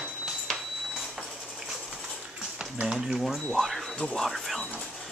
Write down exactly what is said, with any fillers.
Man who wanted water from the water fountain.